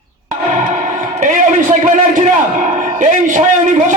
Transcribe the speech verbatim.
এই অভিষেক ব্যানার্জিরা এই সায়নী